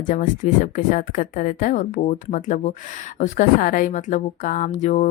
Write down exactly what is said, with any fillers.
मजा मस्ती सबके साथ करता रहता है और बहुत मतलब वो उसका सारा ही मतलब वो काम जो